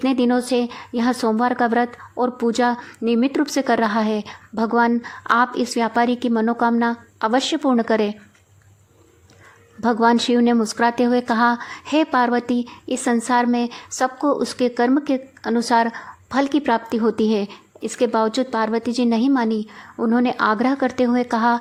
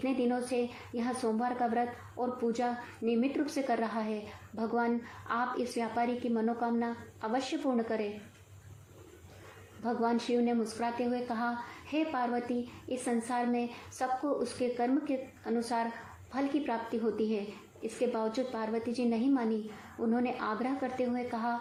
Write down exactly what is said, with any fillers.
इतने दिनों से यह सोमवार का व्रत और पूजा नियमित रूप से कर रहा है। भगवान आप इस व्यापारी की मनोकामना अवश्य पूर्ण करें। भगवान शिव ने मुस्कुराते हुए कहा, हे पार्वती, इस संसार में सबको उसके कर्म के अनुसार फल की प्राप्ति होती है। इसके बावजूद पार्वती जी नहीं मानी। उन्होंने आग्रह करते हुए कहा,